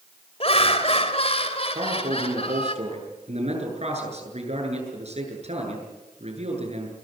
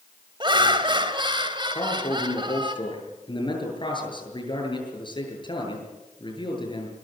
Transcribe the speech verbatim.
Paul told him the whole story, and the mental process of regarding it for the sake of telling it revealed to him